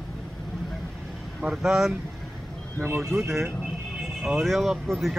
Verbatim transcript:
मर्दान में मौजूद है और ये हम आपको दिखा